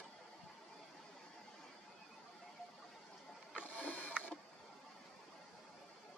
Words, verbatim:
(no speech)